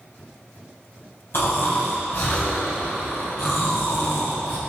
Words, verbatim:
(no speech)